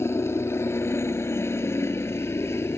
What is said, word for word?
(no speech)